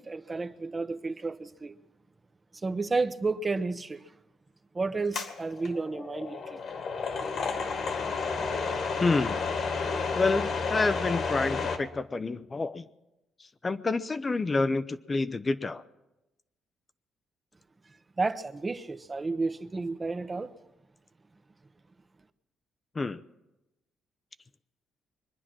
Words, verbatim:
and connect without the filter of a screen. So, besides book and history, what else has been on your mind lately? Hmm. Well, I have been trying to pick up a new hobby. I'm considering learning to play the guitar. That's ambitious. Are you musically inclined at all? Hmm.